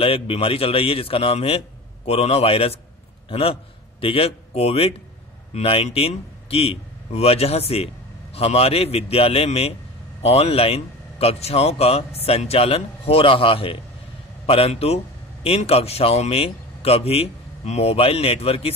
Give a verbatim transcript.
एक बीमारी चल रही है जिसका नाम है कोरोना वायरस, है ना, ठीक है। कोविड नाइन्टीन की वजह से हमारे विद्यालय में ऑनलाइन कक्षाओं का संचालन हो रहा है, परंतु इन कक्षाओं में कभी मोबाइल नेटवर्क की